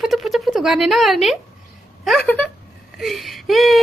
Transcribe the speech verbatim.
पुतू पुतू पुतू गाणे ना गाणे